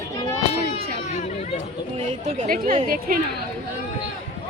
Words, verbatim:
দেখে না